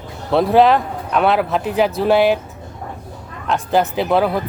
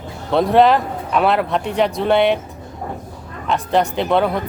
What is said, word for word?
বন্ধুরা, আমার ভাতিজা জুনায়েদ আস্তে আস্তে বড় হচ্ছে।